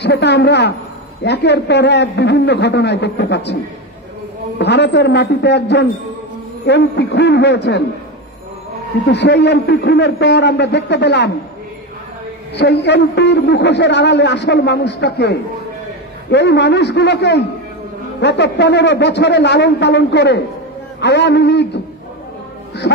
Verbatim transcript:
সেটা আমরা একের পর এক বিভিন্ন ঘটনায় দেখতে পাচ্ছি। ভারতের মাটিতে একজন এমপি খুন হয়েছেন, কিন্তু সেই এমপি খুনের পর আমরা দেখতে পেলাম সেই এমপির মুখোশের আড়ালে আসল মানুষটাকে, এই মানুষগুলোকেই গত পনেরো বছরে লালন পালন করে আওয়ামী লীগ